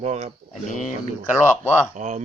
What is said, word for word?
บ่ครับอันนี้มันกระรอกบ่อ๋อ